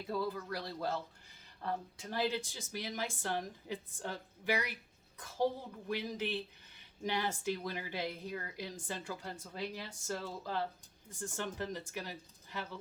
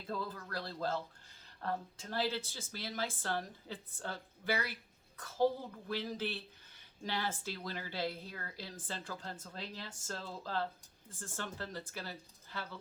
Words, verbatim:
go over really well. Um, tonight it's just me and my son. It's a very cold, windy, nasty winter day here in central Pennsylvania, so uh, this is something that's going to have a